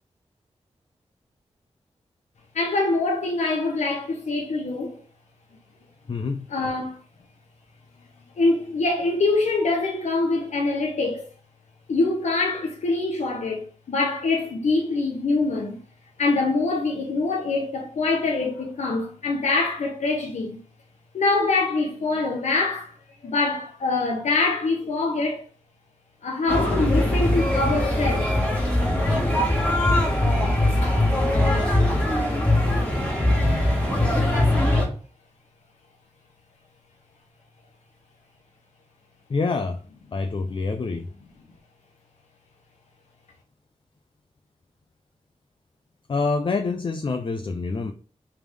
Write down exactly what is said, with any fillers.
And one more thing I would like to say to you, Hmm. uh, in, yeah, intuition doesn't come with analytics. You can't screenshot it, but it's deeply human. And the more we ignore it, the quieter it becomes. And that's the tragedy. Now that we follow maps, but uh, that we forget uh, how to listen to ourselves. Yeah, I totally agree. Uh, guidance is not wisdom, you know.